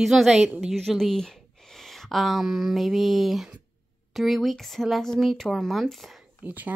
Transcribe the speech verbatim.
These ones I usually, um, maybe three weeks it lasts me to a month each hand.